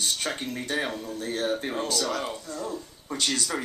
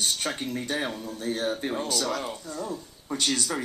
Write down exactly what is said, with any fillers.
tracking me down on the uh, viewing oh, site, wow. oh. which is very